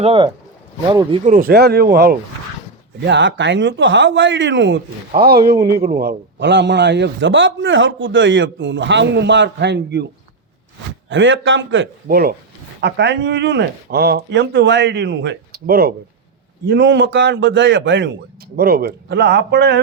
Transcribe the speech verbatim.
હવે મારું દીકરું છે જ એવું હારું આ કાંઈ તો હાવ વાયડીનું હતું હાવ એવું નીકળું હારું ભલામણા એક જવાબ ને હરકું દઈ એકતું હાવનું માર ખાઈને ગયું હવે એક કામ કર બોલો આ કાંઈ રહ્યું ને હા એમ તો વાયડીનું છે બરોબર એનું મકાન બધાએ ભાણ્યું હોય બરોબર એટલે આપણે